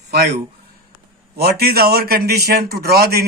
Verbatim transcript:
five. What is our condition to draw the